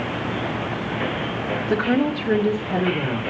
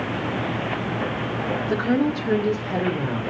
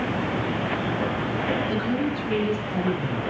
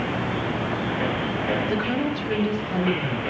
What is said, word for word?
The Colonel turned his head around.